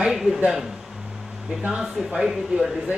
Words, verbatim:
fight with them. We can't fight with your desire.